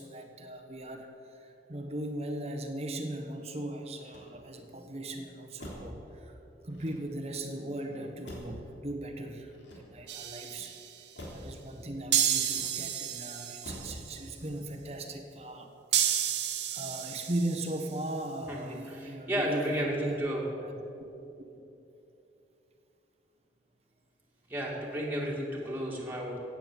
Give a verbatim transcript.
so that uh, we are you know, doing well as a nation and also as a, as a population, and also compete with the rest of the world uh, to do better in our lives. That is one thing that we need to look at, and uh, it's, it's, it's, it's been a fantastic uh, uh, experience so far. Uh, Mhm. you know, Yeah, to bring everything to yeah to bring everything to close, you know, I would